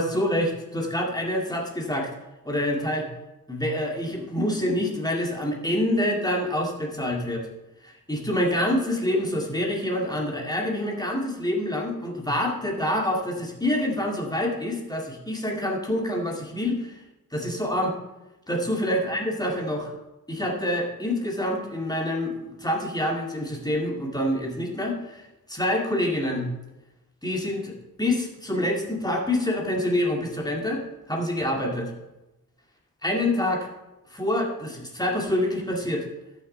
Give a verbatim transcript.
So recht, du hast gerade einen Satz gesagt, oder einen Teil, ich muss ja nicht, weil es am Ende dann ausbezahlt wird. Ich tue mein ganzes Leben so, als wäre ich jemand anderer, ärgere mich mein ganzes Leben lang und warte darauf, dass es irgendwann so weit ist, dass ich ich sein kann, tun kann, was ich will. Das ist so arm. Dazu vielleicht eine Sache noch. Ich hatte insgesamt in meinen zwanzig Jahren jetzt im System und dann jetzt nicht mehr, zwei Kolleginnen, die sind bis zum letzten Tag, bis zu ihrer Pensionierung, bis zur Rente, haben sie gearbeitet. Einen Tag vor, das ist zwei, was wohl wirklich passiert,